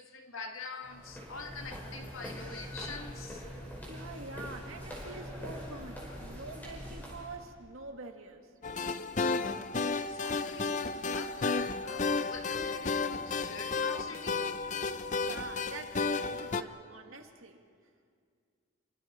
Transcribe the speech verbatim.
different backgrounds, all connected by innovations. Yeah, yeah, and it feels so permanent. No entry costs, no barriers. Yeah, that's beautiful, honestly.